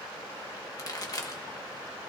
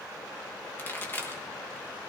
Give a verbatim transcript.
(no speech)